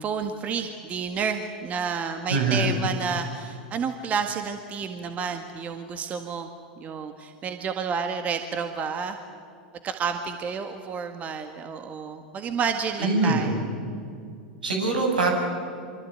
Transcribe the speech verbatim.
phone-free dinner na may tema na anong klase ng theme naman yung gusto mo? Yung medyo kunwari retro ba? Magka-camping kayo o formal? Oo. Mag-imagine lang tayo. Hmm. Siguro pa